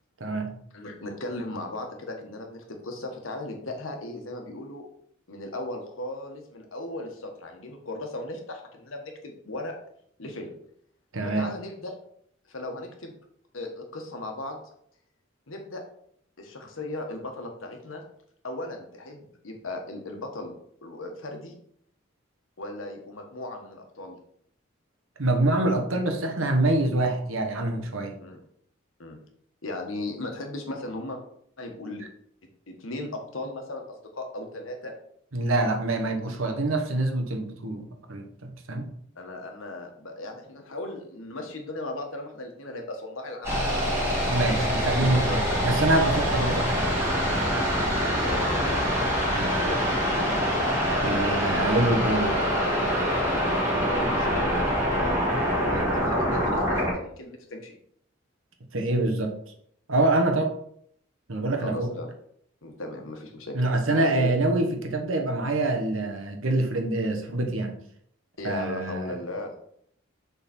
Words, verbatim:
تمام. نتكلم مع بعض كده كأننا بنكتب قصة، فتعالى نبدأها ايه زي ما بيقولوا من الأول خالص، من أول السطر، هنجيب الكراسة ونفتح كأننا بنكتب ورق لفيلم. تمام. فتعالى نبدأ. فلو هنكتب آه، قصة مع بعض، نبدأ. الشخصية البطلة بتاعتنا، أولا تحب يبقى ال- البطل فردي ولا يبقوا مجموعة من الأبطال؟ مجموعة من الأبطال، بس إحنا هنميز واحد يعني عنهم شوية. مم. مم. يعني ما تحبش مثلا ان هم يبقوا ال- اتنين ابطال مثلا اصدقاء او ثلاثه؟ لا لا، ما, ما يبقوش واخدين نفس نسبة البطولة. أنت فاهم؟ انا انا ب- يعني احنا نحاول نمشي الدنيا مع بعض طالما احنا الاثنين هنبقى صناع العمل. ماشي، نخليهم كده، بس أنا هبقى أفكر لوحدي. هيعملوا الدور. كلمته تمشي. في إيه بالظبط؟ أه أنا طب أنا بقول لك أنا خلاص فوق. تمام. تمام مفيش مشاكل. لا، أصل أنا آه، ناوي في الكتاب ده يبقى معايا الجيرل فريند، آه، صاحبتي يعني. ف يا لا حول الله.